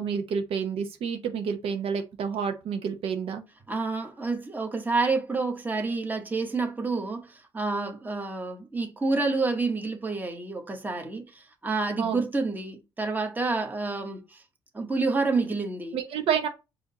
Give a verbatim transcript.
మిగిలిపోయింది? స్వీట్ మిగిలిపోయిందా? లేకపోతే హాట్ మిగిలిపోయిందా? ఆహ్, అస్ ఒకసారి ఎప్పుడో ఒకసారి ఇలా చేసినప్పుడు ఆహ్, ఆహ్, ఈ కూరలు అవి మిగిలిపోయాయి ఒకసారి. ఆహ్, అది ఓహ్! గుర్తుంది. తర్వాత ఆహ్, పులిహోర మిగిలింది. మిగిలిపోయిన